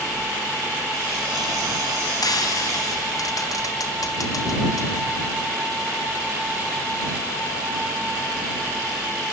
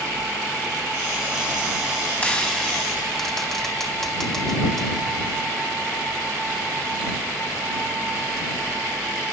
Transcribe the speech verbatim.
(no speech)